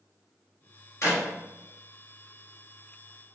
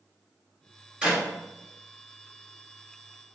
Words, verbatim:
(no speech)